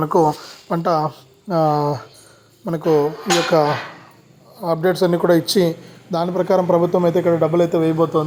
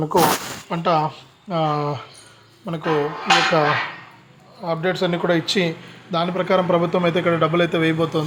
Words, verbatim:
మనకు పంట మనకు ఈ యొక్క అప్డేట్స్ అన్నీ కూడా ఇచ్చి దాని ప్రకారం ప్రభుత్వం అయితే ఇక్కడ డబ్బులు అయితే వేయబోతోంది.